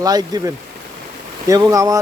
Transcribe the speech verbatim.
like দিবেন এবং আমার